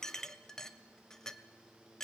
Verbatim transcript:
(no speech)